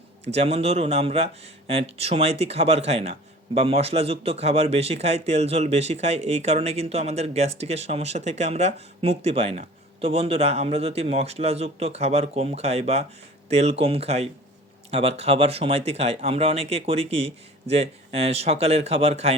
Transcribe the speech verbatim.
যেমন ধরুন আমরা সময়তি খাবার খাই না বা মশলাযুক্ত খাবার বেশি খাই, তেল ঝোল বেশি খাই, এই কারণে কিন্তু আমাদের গ্যাস্ট্রিকের সমস্যা থেকে আমরা মুক্তি পাই না। তো বন্ধুরা, আমরা যদি মশলাযুক্ত খাবার কম খাই বা তেল কম খাই, আবার খাবার সময়তে খাই, আমরা অনেকে করি কি যে সকালের খাবার খাই